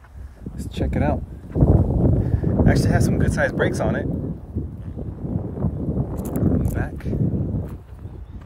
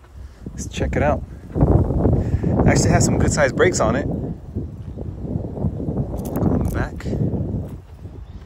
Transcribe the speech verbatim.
Let's check it out. It actually has some good sized brakes on it.